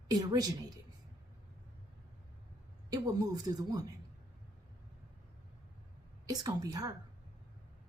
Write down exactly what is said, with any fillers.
it originated. It will move through the woman. It's going to be her.